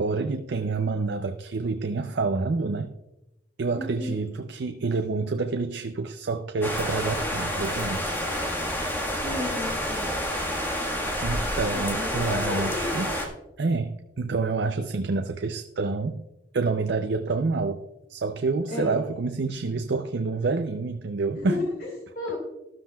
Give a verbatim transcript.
Embora ele tenha mandado aquilo e tenha falado, né? Eu acredito que ele é muito daquele tipo que só quer trabalhar com gente. Então, eu acho... É, então eu acho assim que nessa questão eu não me daria tão mal. Só que eu, sei é. lá, eu fico me sentindo extorquindo um velhinho, entendeu?